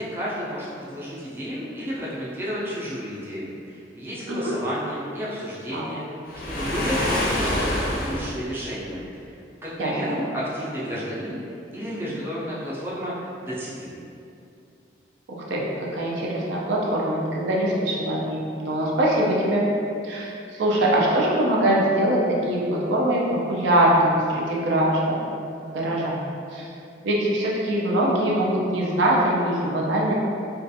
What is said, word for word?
Каждый может предложить идею или прокомментировать чужие идеи. Есть Мгм. голосование и обсуждение, чтобы людям предложить лучшие решения. Как пример, Так. активный гражданин или международная платформа Decibel. Ух ты, какая интересная платформа. Никогда не слышала о ней. Ну, спасибо тебе. Слушай, а что же помогает сделать такие платформы популярными среди граждан? Горожан. Ведь все-таки многие могут не знать о них и банально